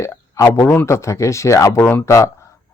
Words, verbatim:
আবরণটা থাকে সেই আবরণটা